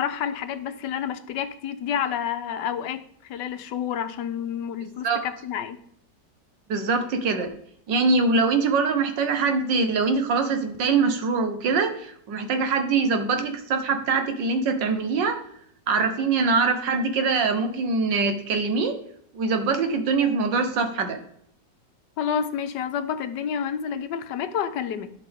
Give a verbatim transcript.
بصراحه الحاجات بس اللي انا بشتريها كتير دي على اوقات خلال الشهور عشان الفلوس بالظبط تكفي معايا. بالظبط كده. يعني ولو انت برضو محتاجة حد، لو انت خلاص هتبداي المشروع وكده ومحتاجة حد يظبط لك الصفحة بتاعتك اللي انت هتعمليها، عرفيني، انا اعرف حد كده ممكن تكلميه ويظبط لك الدنيا في موضوع الصفحة ده. خلاص ماشي، هظبط الدنيا وهنزل اجيب الخامات وهكلمك.